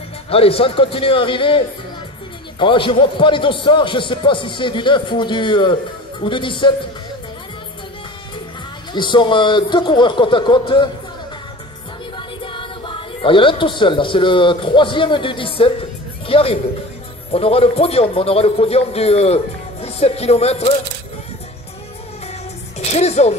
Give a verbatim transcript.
Allez, ça continue à arriver. Oh, je vois pas les dossards, je sais pas si c'est du neuf ou du, euh, ou du dix-sept. Ils sont euh, deux coureurs côte à côte. Ah, il y en a un tout seul, là, c'est le troisième du dix-sept qui arrive. On aura le podium, on aura le podium du euh, dix-sept kilomètres chez les hommes.